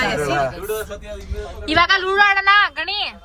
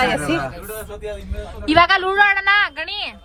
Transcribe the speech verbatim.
ಇವಾಗ ಲೂಡೋ ಆಡೋಣ ಗಣಿ.